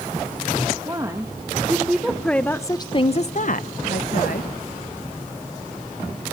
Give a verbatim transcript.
Why? Do people pray about such things as that? I cried.